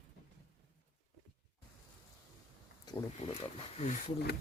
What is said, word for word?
थोड़ा पूरा डालना।